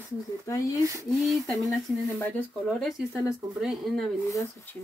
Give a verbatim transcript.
sus detalles y también las tienen en varios colores y estas las compré en Avenida Xochimilco.